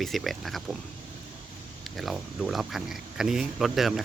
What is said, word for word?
ปีสิบเอ็ดนะครับผมเดี๋ยวเราดูรอบคันไงคันนี้รถเดิมนะ